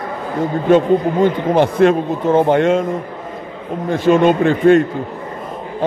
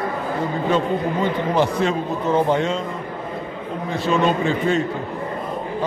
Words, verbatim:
Eu me preocupo muito com o acervo cultural baiano, como mencionou o prefeito.